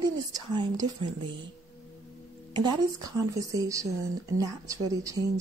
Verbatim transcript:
in this time differently. And that is conversation naturally changing.